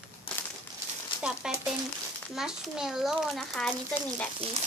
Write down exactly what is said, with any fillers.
ต่อไปเป็นมัชเมลโล่นะคะอันนี้จะมีแบบนี้